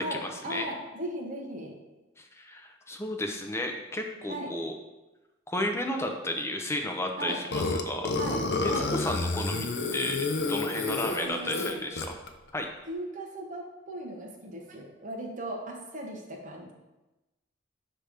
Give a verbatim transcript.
できますね。はい。ぜひぜひ。そうですね。結構はい。こう、濃いめのだったり、薄いのがあったりしはい。ますが、はい。悦子さんの好みってどの辺のラーメンだったりするんでしょう？はい。中華そばっぽいのが好きです。割とあっさりした感じ。